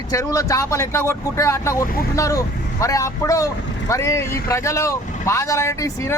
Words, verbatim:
చెరువులో చేపలు ఎట్లా కొట్టుకుంటే అట్లా కొట్టుకుంటున్నారు. మరి అప్పుడు మరి ఈ ప్రజలు బాధలు అనేటి